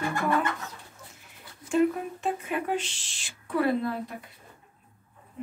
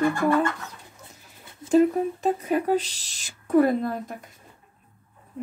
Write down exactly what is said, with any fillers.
tylko, tylko tak jakoś kurno tak